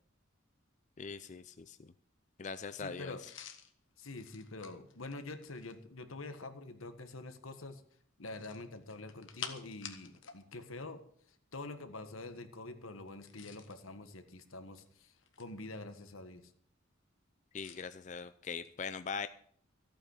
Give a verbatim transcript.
Sí, sí, sí, sí. Gracias a Sí, pero, Dios. sí, sí, pero bueno, yo, te- yo, yo te voy a dejar porque tengo que hacer unas cosas. La verdad me encantó hablar contigo y, y qué feo todo lo que pasó desde el COVID, pero lo bueno es que ya lo pasamos y aquí estamos con vida, gracias a Dios. Sí, gracias a Dios. Ok, bueno, bye.